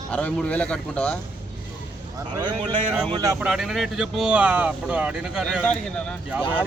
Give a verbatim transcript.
అరవై మూడు వేల కట్టుకుంటావా? అరవై మూడు ఇరవై మూడు అప్పుడు అడిగిన రేటు చెప్పు. అప్పుడు అడిగిన